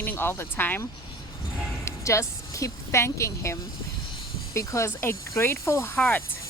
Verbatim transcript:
all the time. Just keep thanking him, because a grateful heart